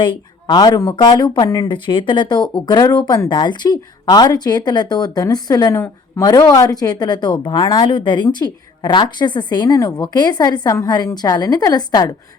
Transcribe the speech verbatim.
ఆరు ముఖాలు పన్నెండు చేతులతో ఉగ్రరూపం దాల్చి ఆరు చేతులతో ధనుస్సులను మరో ఆరు చేతులతో బాణాలు ధరించి రాక్షస సేనను ఒకేసారి సంహరించాలని తలస్తాడు.